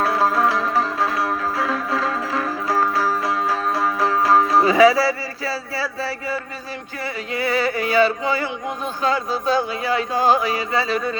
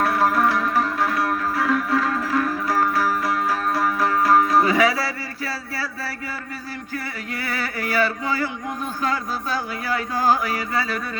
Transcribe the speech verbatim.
Hele bir kez gel de gör bizim köyü, yer koyun kuzu sardı da yaydayı ben ölürüm.